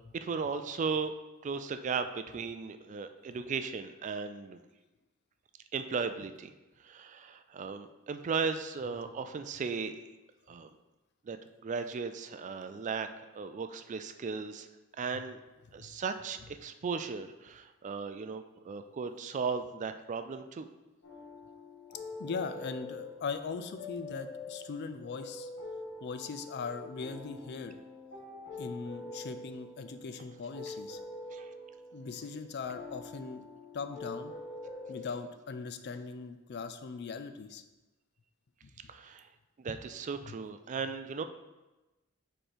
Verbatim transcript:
It would also close the gap between uh, education and employability. Uh, employers uh, often say uh, that graduates uh, lack uh, workplace skills, and such exposure, uh, you know, uh, could solve that problem too. Yeah, and I also feel that student voice voices are rarely heard in shaping education policies. Decisions are often top down without understanding classroom realities. That is so true. And, you know,